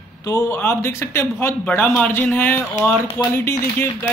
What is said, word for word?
तो आप देख सकते हैं बहुत बड़ा मार्जिन है और क्वालिटी देखिए